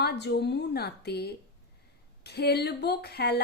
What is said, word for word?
যমুনাতে খেলবো খেলা